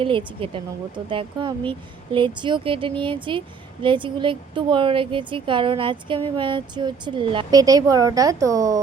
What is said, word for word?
লেচি কেটে নেবো। তো দেখো আমি লেচিও কেটে নিয়েছি, লেচিগুলো একটু বড় রেখেছি কারণ আজকে আমি বানাচ্ছি হচ্ছে পেটাই পরোটা। তো